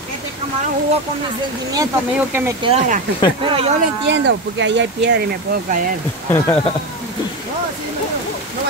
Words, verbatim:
Este camarón jugó con mis sentimientos, me dijo que me quedara. Pero yo lo entiendo, porque ahí hay piedra y me puedo caer.